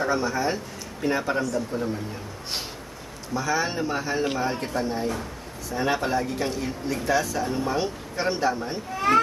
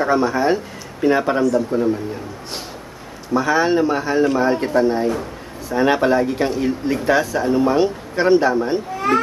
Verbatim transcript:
Kamahal, pinaparamdam ko naman yan. Mahal na mahal na mahal kita, Nay. Sana palagi kang ligtas sa anumang karamdaman.